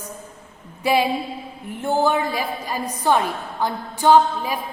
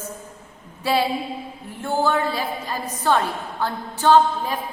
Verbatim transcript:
then lower left, I mean sorry, on top left